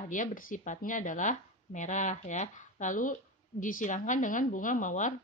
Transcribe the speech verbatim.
dia bersifatnya adalah merah ya. Lalu disilangkan dengan bunga mawar